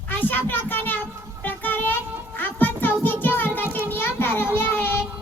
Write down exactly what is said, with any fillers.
अशा प्रकारे प्रकारे आपण चौथीच्या वर्गाचे नियम ठरवले आहे.